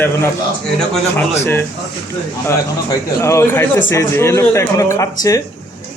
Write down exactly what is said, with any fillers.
খাচ্ছে, খাইতেছে যে এই লোকটা এখনো খাচ্ছে।